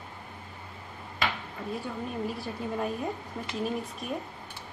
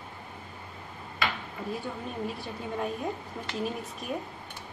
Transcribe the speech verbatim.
और ये जो हमने इमली की चटनी बनाई है इसमें चीनी मिक्स की है